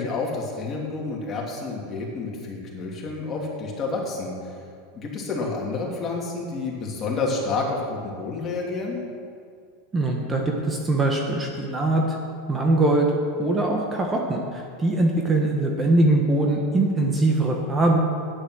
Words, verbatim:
auf, dass Ringelblumen und Erbsen in Beeten mit vielen Knöllchen oft dichter wachsen. Gibt es denn noch andere Pflanzen, die besonders stark auf guten Boden reagieren? Und da gibt es zum Beispiel Spinat, Mangold oder auch Karotten. Die entwickeln in lebendigem Boden intensivere Farben.